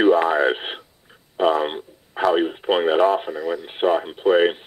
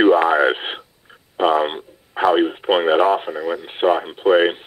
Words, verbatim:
two eyes, um, how he was pulling that off, and I went and saw him play